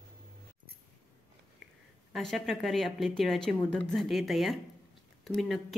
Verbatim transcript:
अशा प्रकारे आपले तिळाचे मोदक झाले तयार. तुम्ही नक्की